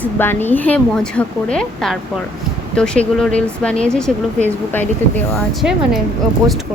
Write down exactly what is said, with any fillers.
বানিয়ে মজা করে তারপর তো সেগুলো রিলস বানিয়েছি, সেগুলো ফেসবুক আইডিতে দেওয়া আছে, মানে পোস্ট